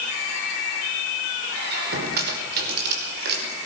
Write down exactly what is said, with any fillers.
(no speech)